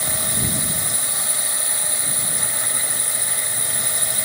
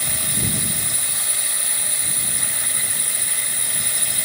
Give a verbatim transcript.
(no speech)